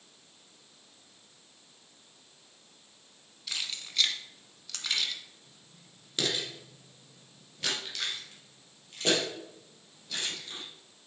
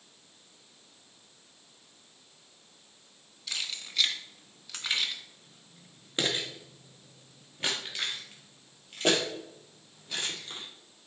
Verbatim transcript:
(no speech)